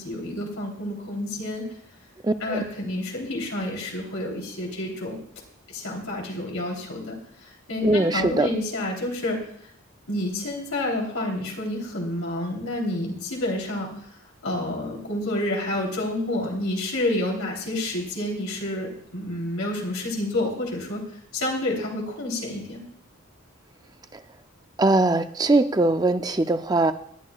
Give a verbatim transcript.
有一个放空的空间。嗯那肯定身体上也是会有一些这种想法、这种要求的。哎，那嗯，是想问的。一下，就是你现在的话，你说你很忙，那你基本上，呃，工作日还有周末，你是有哪些时间你是嗯没有什么事情做，或者说相对它会空闲一点？呃，这个问题的话。